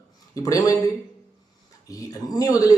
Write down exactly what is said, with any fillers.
ఇప్పుడు ఏమైంది? ఈ అన్నీ వదిలే